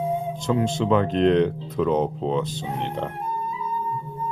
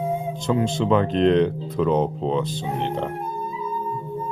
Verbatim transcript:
정수박이에 들어 부었습니다.